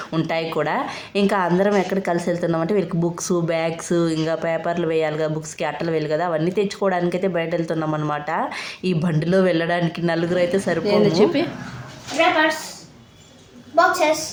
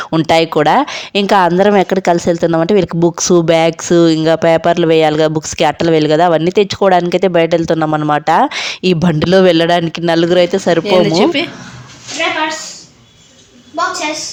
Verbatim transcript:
ఉంటాయి కూడా. ఇంకా అందరం ఎక్కడ కలిసి వెళ్తున్నామంటే వీళ్ళకి బుక్స్, బ్యాగ్స్, ఇంకా పేపర్లు వేయాలి కదా, బుక్స్కి అట్టలు వేయాలి కదా, అవన్నీ తెచ్చుకోవడానికి అయితే బయట వెళ్తున్నాం అనమాట. ఈ బండిలో వెళ్ళడానికి నలుగురు అయితే సరిపోదు. చెప్పి